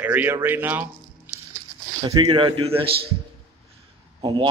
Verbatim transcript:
area right now. I figured I'd do this on one.